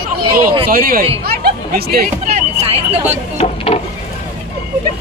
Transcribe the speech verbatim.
Sorry भाई mistake.